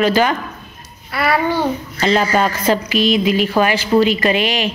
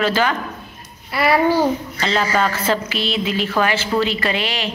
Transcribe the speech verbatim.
दुआ आमीन। अल्लाह पाक सबकी दिली ख्वाहिश पूरी करे।